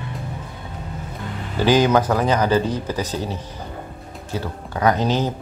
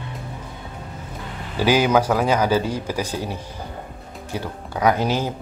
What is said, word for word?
Jadi masalahnya ada di P T C ini gitu, karena ini